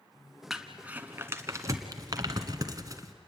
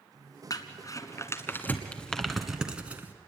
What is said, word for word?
(no speech)